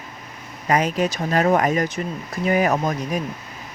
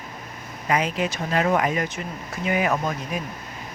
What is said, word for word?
나에게 전화로 알려준 그녀의 어머니는